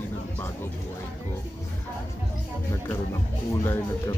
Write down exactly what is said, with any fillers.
Nagbago buhay ko. Nagkaroon ng kulay, nagkaroon